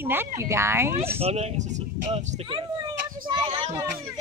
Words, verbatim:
neck, you guys. Oh, no, it's a, oh, stick it.